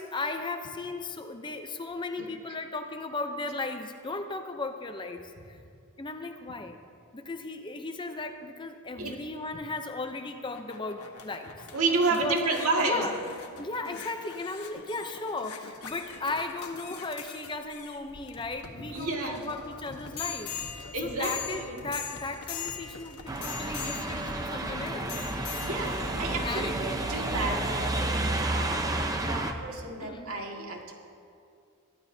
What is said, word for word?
I have seen so they so many people are talking about their lives. Don't talk about your lives. And I'm like, why? Because he he says that because It, everyone has already talked about lives. we do have Your different lives. Yeah, yeah, exactly. And I was like, yeah, sure. But I don't know her. She doesn't know me, right? We don't know Yeah, about each other's lives. So that is exactly. that that conversation would be totally different from something else. Yeah, I actually And do that with one person that I actually